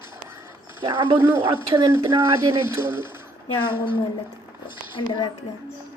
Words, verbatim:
ഞാൻ ഒന്ന് ഒറ്റ നിലത്തിന് ആദ്യം അടിച്ചു കൊന്നു. ഞാൻ ഒന്നുമല്ല എൻ്റെ ബാക്കിലാണ്.